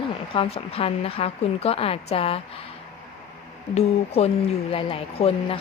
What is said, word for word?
ของความสัมพันธ์นะคะคุณก็อาจจะดูคนอยู่หลายๆคนนะคะ